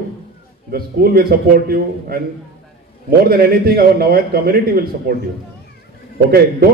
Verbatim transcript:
The school will support you, and more than anything, our Navayat community will support you. Okay, don't